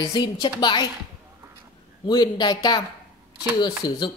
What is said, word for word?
Zin chất bãi, nguyên đai cam chưa sử dụng